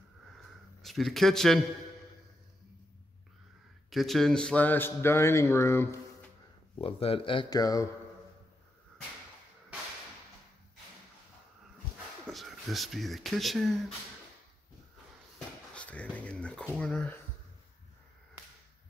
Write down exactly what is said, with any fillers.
Must be the kitchen. Kitchen slash dining room. Love that echo. So this be the kitchen. Standing in the corner.